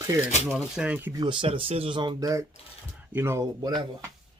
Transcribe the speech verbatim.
prepared. You know what I'm saying? Keep you a set of scissors on deck. You know, whatever.